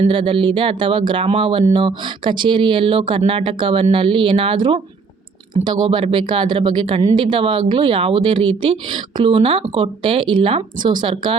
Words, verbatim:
ಕೇಂದ್ರದಲ್ಲಿದೆ ಅಥವಾ ಗ್ರಾಮವನ್ನು ಕಚೇರಿಯಲ್ಲೋ ಕರ್ನಾಟಕವನ್ನಲ್ಲಿ ಏನಾದರೂ ತಗೋಬರ್ಬೇಕಾ ಅದ್ರ ಬಗ್ಗೆ ಖಂಡಿತವಾಗ್ಲೂ ಯಾವುದೇ ರೀತಿ ಕ್ಲೂನ ಕೊಟ್ಟೇ ಇಲ್ಲ. ಸೊ ಸರ್ಕಾರ